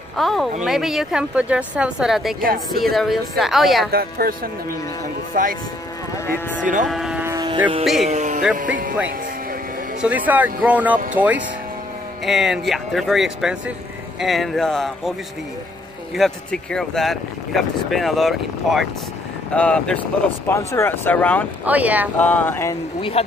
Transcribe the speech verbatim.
Oh, I mean, maybe you can put yourself so that they can yeah, see the real size. Oh, yeah. That person, I mean, on the size, it's, you know, they're big. They're big planes. So these are grown-up toys. And yeah, they're very expensive. And uh, obviously, you have to take care of that. You have to spend a lot in parts. Uh, there's a lot of sponsors around. Oh, yeah. Uh, and we had